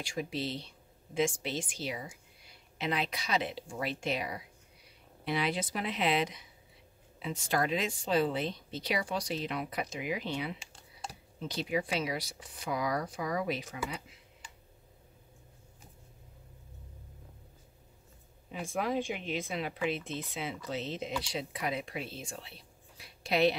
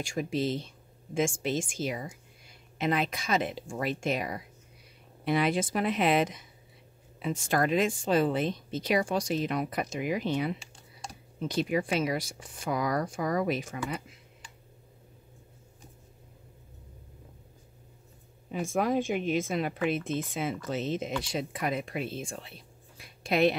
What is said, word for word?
which would be this base here, and I cut it right there. And I just went ahead and started it slowly. Be careful so you don't cut through your hand, and keep your fingers far, far away from it. As long as you're using a pretty decent blade, it should cut it pretty easily. Okay.